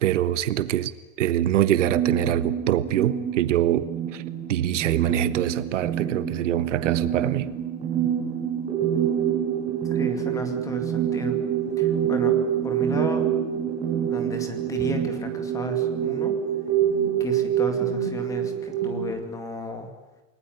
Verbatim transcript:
pero siento que es el no llegar a tener algo propio, que yo dirija y maneje toda esa parte, creo que sería un fracaso para mí. Sí, suena hace todo el sentido. Bueno, por mi lado, donde sentiría que fracasaba es uno, que si todas esas acciones que tuve no,